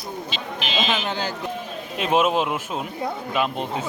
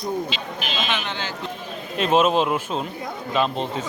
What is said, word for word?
এই বড় বড় রসুন দাম বলতেছে